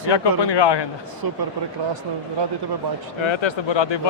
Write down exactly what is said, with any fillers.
Супер, я Копенгаген. Супер, прекрасно. Радий тебе бачити. Я теж тебе радий бачити.